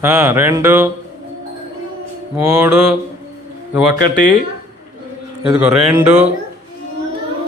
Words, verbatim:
రెండు మూడు ఒకటి ఇదిగో రెండు